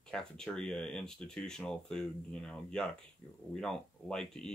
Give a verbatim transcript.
cafeteria institutional food, you know, yuck. We don't like to eat